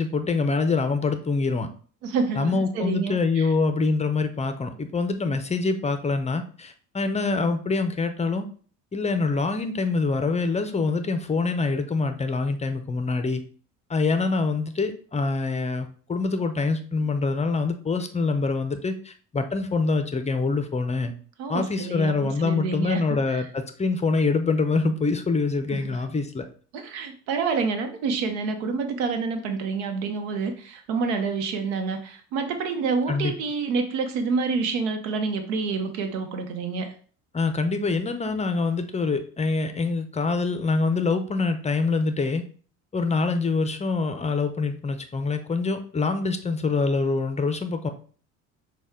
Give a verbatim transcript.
போட்டு எங்க மேனேஜர் அவன் படுத்து தூங்கிருவான். நம்ம சரிங்க. உட்காந்துட்டு ஐயோ! அப்படின்ற மாரி பார்க்கணும். இப்போ வந்துட்டு மெசேஜே பார்க்கலன்னா, நான் என்ன அப்படியே அவன் கேட்டாலும், இல்ல என்னோட லாகின் டைம் இது வரவே இல்ல. ஸோ வந்துட்டு என் ஃபோனே நான் எடுக்க மாட்டேன் லாகின் டைமுக்கு முன்னாடி. அ ஏன்னா நான் வந்துட்டு அ என் குடும்பத்துக்கு ஒரு டைம் ஸ்பெண்ட் பண்றதுனால நான் வந்து பெர்சனல் நம்பர வந்துட்டு பட்டன் ஃபோன் தான் வச்சிருக்கேன் ஓல்டு ஃபோனு. ஓ! ஆஃபீஸ் சரி. நேரம் அப்படி வந்தா மட்டும் சொல்றீங்க. தான் என்னோட டச் ஸ்கிரீன் ஃபோனே எடுப்பேன்ற மாரி பொய் சொல்லி வச்சிருக்கேன் எங்க ஆஃபீஸ்ல. பரவாயில்லங்க. நல்ல விஷயம் தானே. குடும்பத்துக்காக தானே பண்றீங்க அப்படிங்கும்போது, ரொம்ப நல்ல விஷயம் தாங்க. மத்தபடி இந்த கண்டிப்பா. ஓடிடி, Netflix இது மாரி விஷயங்களுக்கெல்லாம் நீங்க எப்படி முக்கியத்துவம் குடுக்குறீங்க? ஆ கண்டிப்பா. என்னன்னா, நாங்க வந்துட்டு ஒரு எ எங்க காதல் நாங்க வந்து லவ் பண்ண டைம்ல இருந்துட்டே, ஒரு நான்கு, அஞ்சு வருஷம் அ லவ் பண்ணியிருப்போம்னு வச்சுக்கோங்களேன். கொஞ்சம் லாங் டிஸ்டன்ஸ் ஒரு அதில ஒரு ஒன்றரை வருஷம் பக்கம்